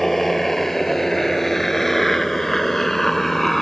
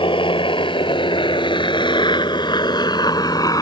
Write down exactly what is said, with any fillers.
(no speech)